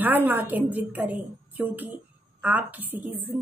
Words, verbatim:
ध्यान वहाँ केंद्रित करें, क्योंकि आप किसी की